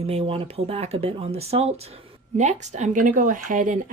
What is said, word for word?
You may want to pull back a bit on the salt. Next, I'm going to go ahead and